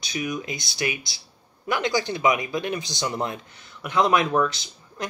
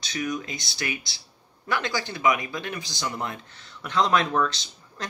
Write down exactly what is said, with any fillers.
to a state, not neglecting the body, but an emphasis on the mind, on how the mind works, and